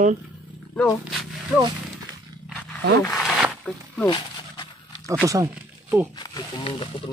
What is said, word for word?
No, no. Hah? No. Ato sang. Oh,